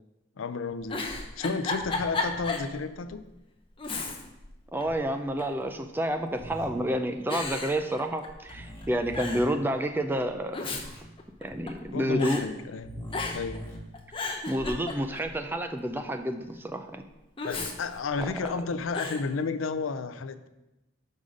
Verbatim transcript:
عمرو رمزي. شو انت شفت الحلقه بتاعت طلعت زكريا بتاعته؟ اه يا عم، لا لا شفتها يا عم، كانت حلقه يعني طبعا زكريا الصراحه يعني كان بيرد عليه كده يعني برضه بهدوء، مضحك. ايوه وردود مضحكه. الحلقه كانت بتضحك جدا الصراحه يعني. ايوه. على فكره افضل حلقه في البرنامج ده هو حلقه